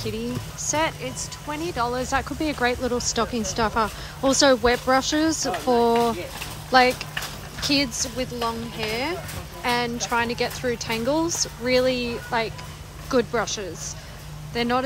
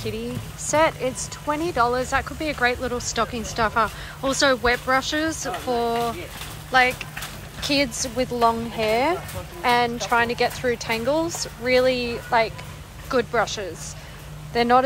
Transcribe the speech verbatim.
Kitty set. It's twenty dollars. That could be a great little stocking stuffer. Also wet brushes for like kids with long hair and trying to get through tangles. Really like good brushes. They're not